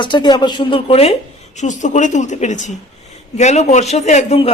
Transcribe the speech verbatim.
গাছটাকে আবার সুন্দর করে সুস্থ করে তুলতে পেরেছি। গেল বর্ষাতে একদম